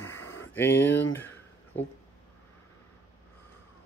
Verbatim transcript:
And, oh,